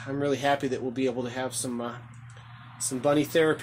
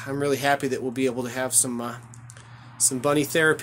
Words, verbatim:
I'm really happy that we'll be able to have some uh, some bunny therapy